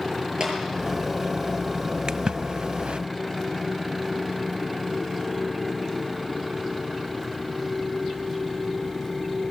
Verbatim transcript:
(no speech)